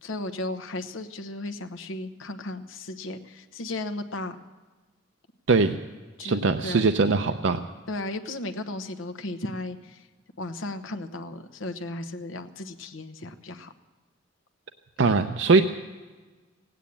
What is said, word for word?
所以我觉得我还是就是会想要去看看世界，世界那么大，对，真的，世界真的好大。对啊，又不是每个东西都可以在网上看得到的，所以我觉得还是要自己体验一下比较好。当然，所以